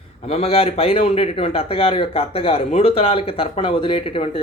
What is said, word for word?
అమ్మమ్మ గారి పైన ఉండేటటువంటి అత్తగారి యొక్క అత్తగారు మూడు తరాలకి తర్పణ వదిలేటటువంటి